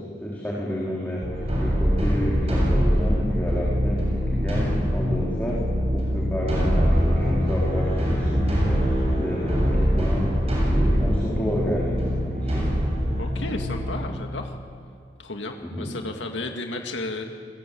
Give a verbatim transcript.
chaque maison mère qui se côté quatorze ans, puis à la fin, qui gagne entre ça pour préparer la chose on s'auto-organise. Ok, sympa, j'adore. Trop bien. Mm-hmm. Ça doit faire des, des matchs. Euh...